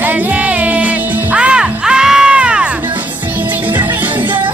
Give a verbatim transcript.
and hey.